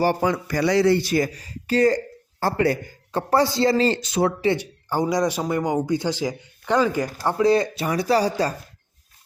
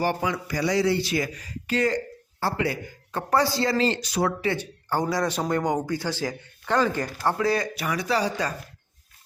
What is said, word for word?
પણ ફેલાઈ રહી છે કે આપણે કપાસિયાની શોર્ટેજ આવનારા સમયમાં ઊભી થશે, કારણ કે આપણે જાણતા હતા